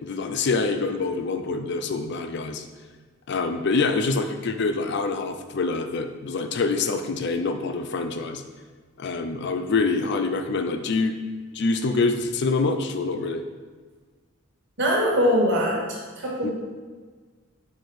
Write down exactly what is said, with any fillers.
like the C I A got involved at one point, but they were sort of the bad guys. Um, but yeah, it was just like a good, good like hour and a half thriller that was like totally self-contained, not part of a franchise. Um, I would really highly recommend. Like, do you do you still go to the cinema much, or not really? Not a whole lot. A couple